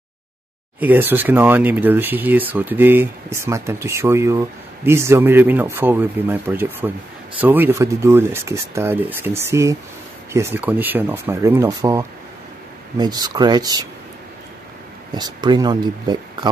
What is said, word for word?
Hey guys, what's going on? Midalushi here. So today is my time to show you this Xiaomi Redmi Note four will be my project phone. So without further ado, let's get started. As you can see, here's the condition of my Redmi Note four. Major scratch. There's print on the back cover.